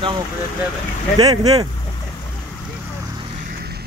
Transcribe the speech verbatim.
Tamo gdje treba. Gdje, gdje?